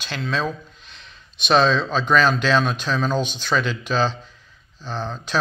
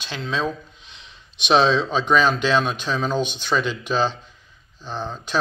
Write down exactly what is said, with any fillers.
ten mil. So I ground down the terminals, the threaded uh, uh, terminals.